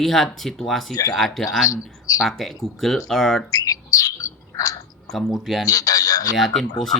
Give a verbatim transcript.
lihat situasi ya, keadaan pakai Google Earth, kemudian ya, ya. liatin posisi